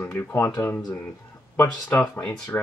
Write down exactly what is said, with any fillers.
new quantums and a bunch of stuff, my Instagram.